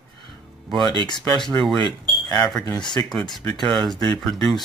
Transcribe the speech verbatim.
but especially with African cichlids because they produce